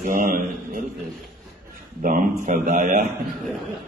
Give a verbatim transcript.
John, what is this? Dom Feldaya.